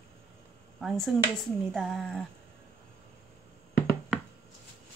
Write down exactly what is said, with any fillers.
완성됐습니다.